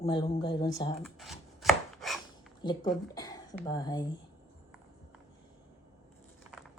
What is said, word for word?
malunggay ron sa likod sa bahay.